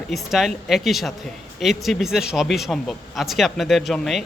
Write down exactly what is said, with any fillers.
Style একই সাথে, এই থ্রি পিসের সবই সম্ভব। আজকে আপনাদের জন্য